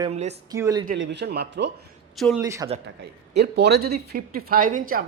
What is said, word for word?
Frameless কিউএলই television মাত্র চল্লিশ হাজার টাকায়। এরপরে যদি ফিফটি ফাইভ ইঞ্চ